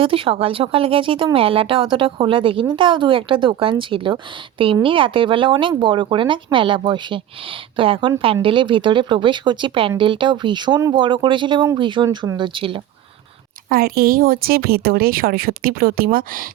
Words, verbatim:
যেহেতু সকাল সকাল গেছি তো মেলাটা অতটা খোলা দেখিনি, তাও দু একটা দোকান ছিল। তো এমনি রাতের বেলা অনেক বড় করে নাকি মেলা বসে। তো এখন প্যান্ডেলের ভিতরে প্রবেশ করছি। প্যান্ডেলটাও ভীষণ বড় করেছিল এবং ভীষণ সুন্দর ছিল। আর এই হচ্ছে ভেতরে সরস্বতী প্রতিমা,